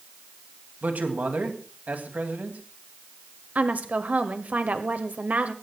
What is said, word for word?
But your mother? Asked the president. I must go home and find out what is the matter.